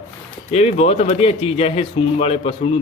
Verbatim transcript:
ਇਹ ਵੀ ਬਹੁਤ ਵਧੀਆ ਚੀਜ਼ ਹੈ ਇਹ ਸੂਣ ਵਾਲੇ ਪਸ਼ੂ ਨੂੰ